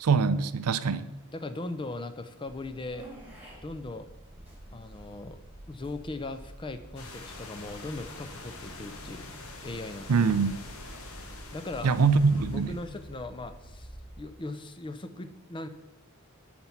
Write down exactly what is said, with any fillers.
そうなんですね。確かに。だからどんどんなんか深掘りでどんどんあの造形が深いコンテクストがもうどんどん深く掘っていけるっていう エーアイ なんで、うん、だからいや本当に僕の一つの、まあ、予測なん